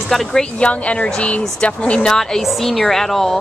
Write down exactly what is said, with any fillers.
He's got a great young energy. He's definitely not a senior at all.